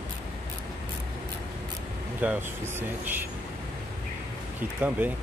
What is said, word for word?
Já é o suficiente. Aqui também